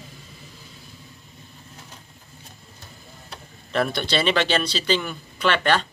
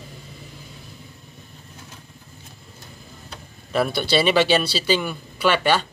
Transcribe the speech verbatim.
Dan untuk C ini bagian seating klep ya.